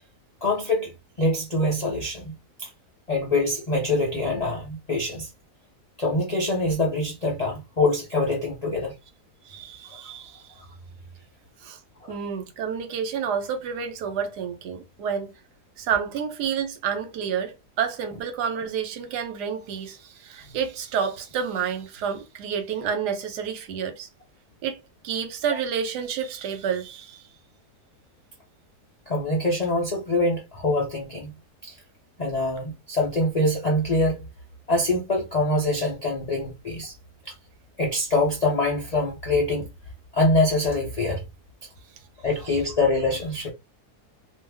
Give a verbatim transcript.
Conflict leads to a solution. It builds maturity and uh, patience. Communication is the bridge that uh, holds everything together. Hmm. Communication also prevents overthinking. When something feels unclear, a simple conversation can bring peace. It stops the mind from creating unnecessary fears. It keeps the relationship stable. Communication also prevent overthinking. When uh, something feels unclear, a simple conversation can bring peace. It stops the mind from creating unnecessary fear. It keeps the relationship.